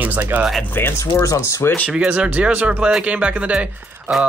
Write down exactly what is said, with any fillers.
games like uh, Advance Wars on Switch. Have you guys ever, did you guys ever play that game back in the day? Uh,